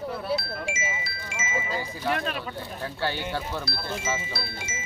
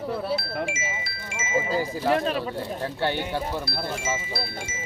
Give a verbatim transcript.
టెంకాయ కర్పూరం లాస్ట్ లో